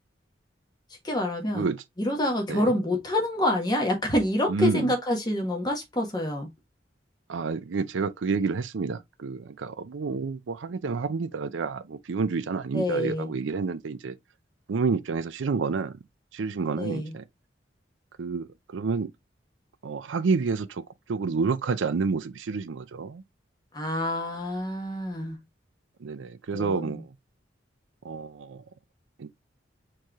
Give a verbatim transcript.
쉽게 말하면 그 지 '이러다가 예. 결혼 못 하는 거 아니야?' 약간 이렇게 음. 생각하시는 건가 싶어서요. 아 이게 제가 그 얘기를 했습니다. 그 그러니까 어 뭐 뭐 하게 되면 합니다. 제가 뭐 비혼주의자는 아닙니다. 네. 이라고 얘기를 했는데 인제 부모님 입장에서 싫은 거는 싫으신 거는 네. 인제 그 그러면 어 하기 위해서 적극적으로 노력하지 않는 모습이 싫으신 거죠. 아. 네네. 그래서 어. 뭐 어 이